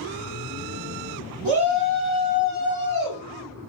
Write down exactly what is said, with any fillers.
Woo!